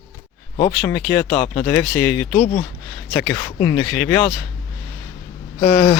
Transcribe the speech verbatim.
В общем, який етап. Надивився я ютубу, всяких умних ребят. Е,